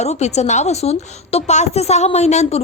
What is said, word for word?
आरोपीचं नाव असून तो पाच ते सहा महिन्यांपूर्वी